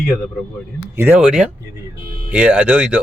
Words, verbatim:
కదా ప్రభు, ఇదే ఓడియన్, ఇది అదో ఇదో